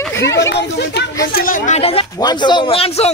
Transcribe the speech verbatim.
One song, one song.